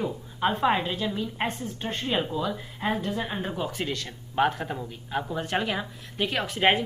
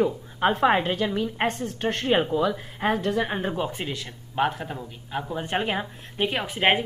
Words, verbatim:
Alpha hydrogen mean S is tertiary alcohol has doesn't undergo oxidation. बात खत्म होगी, आपको पता चल गया ना। देखिए ऑक्सीडाइजिंग